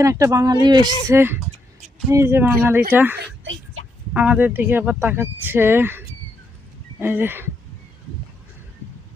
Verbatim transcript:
একটা বাঙালিও এসছে, এই যে বাঙালিটা আমাদের দিকে আবার তাকাচ্ছে। এই যে